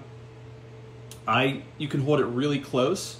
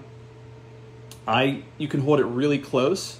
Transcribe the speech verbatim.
I you can hold it really close